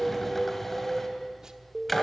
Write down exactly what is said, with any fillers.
(no speech)